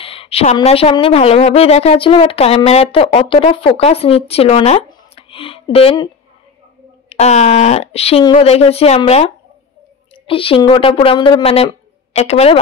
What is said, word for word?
সামনাসামনি ভালোভাবেই দেখা যাচ্ছিল, বাট ক্যামেরাতে অতটা ফোকাস নিচ্ছিল না। দেন সিংহ দেখেছি আমরা, সিংহটা পুরো আমাদের মানে একেবারে